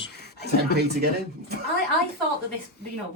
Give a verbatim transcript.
ten p to get in. I, I thought that this, you know,